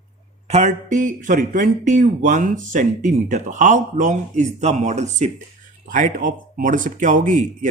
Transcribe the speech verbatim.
thirty sorry twenty-one centimetre. तो how long is the model ship? Height of model ship क्या होगी?